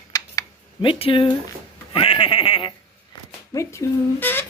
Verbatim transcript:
मिठू मिठू